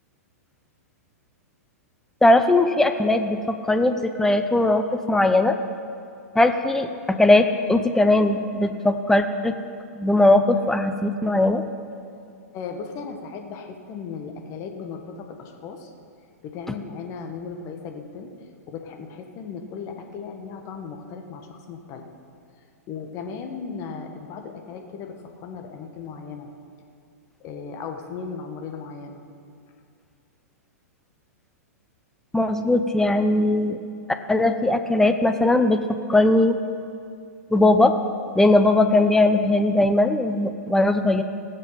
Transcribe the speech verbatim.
تعرفي إن في أكلات بتفكّرني بذكريات ومواقف معيّنة؟ هل في أكلات أنتِ كمان بتفكّرِك بمواقف وأحاسيس معيّنة؟ آآ بُصّي، أنا ساعات باحس إن الأكلات بنربطها بالأشخاص، بتعمل معانا memory كويسة جدًا، وبتح بنحس إن كل أكلة ليها طعم مختلف مع شخص مختلف، وكمان آه، بعض الأكلات كده بتفكّرنا بأماكن معيّنة آآ أو سنين من عمرنا معيّنة. مضبوط، يعني أنا في أكلات مثلًا بتفكّرني ببابا، لإن بابا كان بيعملها لي دايمًا وه وأنا صغيّرة.